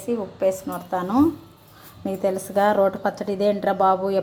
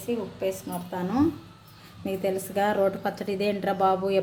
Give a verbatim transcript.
ఉప్పు వేసి నూరుతాను. మీకు తెలుసుగా రోటి పచ్చడి ఇదేంట్రా బాబు